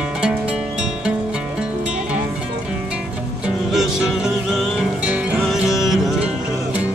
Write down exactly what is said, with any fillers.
Listen